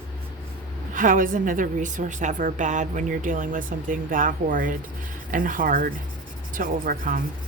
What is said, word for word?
How is another resource ever bad when you're dealing with something that horrid and hard to overcome?